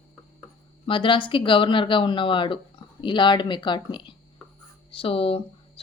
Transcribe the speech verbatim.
మద్రాస్కి గవర్నర్గా ఉన్నవాడు ఈ లార్డ్ మెకార్ట్నీ. సో